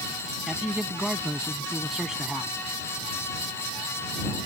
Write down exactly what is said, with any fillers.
After you hit the guard post, you can search the house.